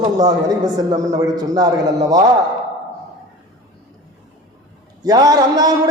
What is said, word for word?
ஸல்லல்லாஹு அலைஹி வஸல்லம் அவர்கள் சொன்னார்கள் அல்லவா, யார் அல்லாஹ்வுடைய